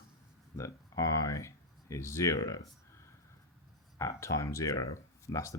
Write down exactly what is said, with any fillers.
that I is zero at time zero. And that's the